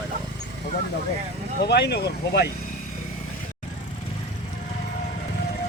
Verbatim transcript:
ভবানীনগর ভবাই